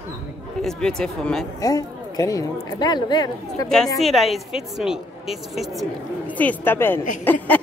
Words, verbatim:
It's beautiful, man. Eh? Carino. È bello, vero? Sta bene. Can see that it fits me. It fits me. Sì, sta bene.